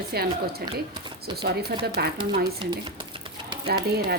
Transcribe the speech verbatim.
అనుకోవచ్చండి. So sorry for the background noise అండి. రాధే రాధే.